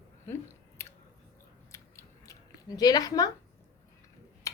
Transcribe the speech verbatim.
نجي لحمة